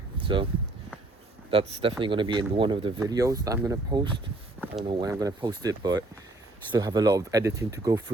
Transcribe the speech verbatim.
So that's definitely going to be in one of the videos that I'm going to post. I don't know when I'm going to post it, but still have a lot of editing to go through.